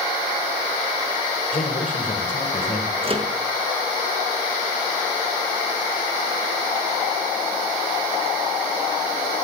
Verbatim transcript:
Generations on the top is like...